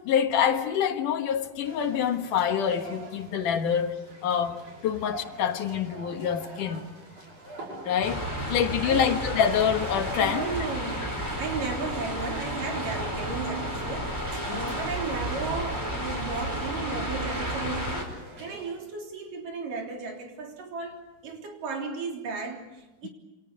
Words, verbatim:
Like I feel like you know your skin will be on fire if you keep the leather uh, too much touching into your skin, right? Like, did you like the leather uh, trend? No, I never had one. I have done wedding championship, but I never uh, bought any leather jackets or anything. When I used to see people in leather jacket, first of all, if the quality is bad,